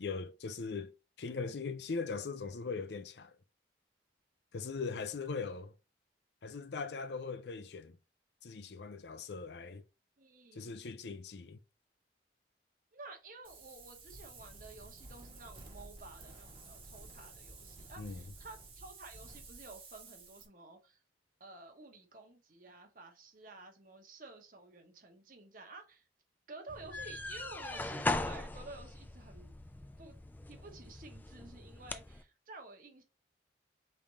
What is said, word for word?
有就是平衡性，新的角色总是会有点强，可是还是会有，还是大家都会可以选自己喜欢的角色来，就是去竞技。那因为我我之前玩的游戏都是那种 M O B A 的那种呃抽塔的游戏啊，嗯、它抽塔游戏不是有分很多什么？呃，物理攻击啊，法师啊，什么射手、远程近战啊，格斗游戏，因为我对格斗游戏一直很不提不起兴致，是因为在我印